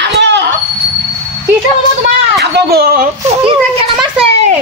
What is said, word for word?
আমো কিসে বাবা তোমার আবো গো কিসে কেন মারছে